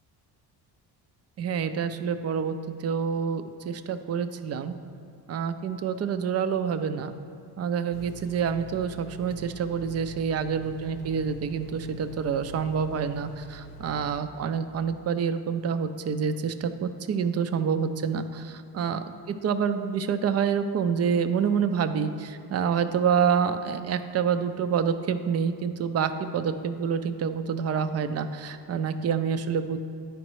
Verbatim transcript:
হ্যাঁ, এটা আসলে পরবর্তীতেও চেষ্টা করেছিলাম। আ কিন্তু অতটা জোরালোভাবে না। আ দেখা গিয়েছে যে আমি তো সবসময় চেষ্টা করি যে সেই আগের রুটিনে ফিরে যেতে, কিন্তু সেটা তো আর সম্ভব হয় না। আ অনেক অনেকবারই এরকমটা হচ্ছে যে চেষ্টা করছি কিন্তু সম্ভব হচ্ছে না। আ কিন্তু আবার বিষয়টা হয় এরকম যে মনে, মনে ভাবি আ হয়তোবা এ একটা বা দুটো পদক্ষেপ নেই, কিন্তু বাকি পদক্ষেপগুলো ঠিকঠাক মতো ধরা হয় না। আ নাকি আমি আসলে বু